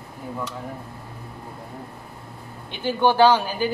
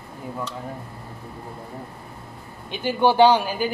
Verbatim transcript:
Yung baba na. It will go down and then